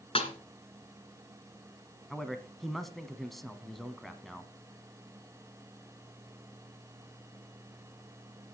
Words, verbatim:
However, he must think of himself and his own craft now.